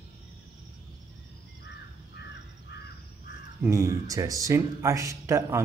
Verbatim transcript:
नीचस्मिन् अष्ट